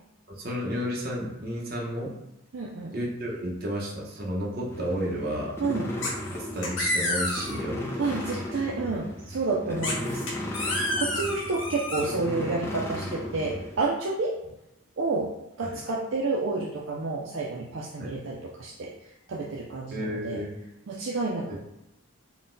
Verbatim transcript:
その料理さん人さんも うんうん。YouTube で言ってました。その残ったオイルはうん。パスタにしても美味しいよって。あ、絶対、うん、そうだと思います。こっちの人結構そういうやり方してて、アンチョビをが使ってるオイルとかも最後にパスタに入れたりとかして食べてる感じなので、間違いなく